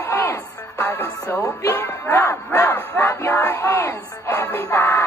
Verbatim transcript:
Hands, are they soapy? Rub, rub, rub your hands, everybody.